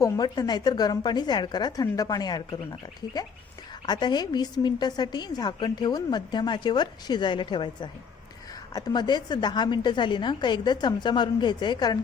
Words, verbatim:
कोमट नाहीतर गरम पाणीच ॲड करा, थंड पाणी ॲड करू नका. ठीक आहे. आता हे वीस मिनटासाठी झाकण ठेवून मध्यम आचेवर शिजायला ठेवायचं आहे. आता मध्येच दहा मिनटं झाली ना का एकदा चमचा मारून घ्यायचं आहे, कारण